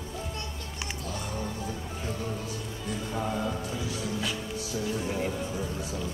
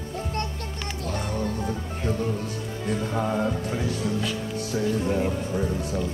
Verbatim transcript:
While the killers in high places say their prayers of